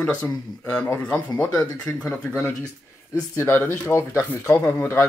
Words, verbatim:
dass du ein ähm, Autogramm vom Mod kriegen können auf den Gönner G's. Ist hier leider nicht drauf. Ich dachte, ich kaufe einfach mal drei.